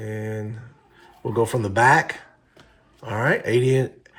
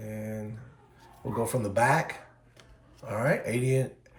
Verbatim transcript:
And we'll go from the back. All right, eighty,